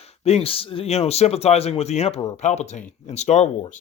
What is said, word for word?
being, you know, sympathizing with the Emperor, Palpatine, in Star Wars.